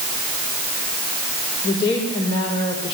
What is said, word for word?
The date and manner of the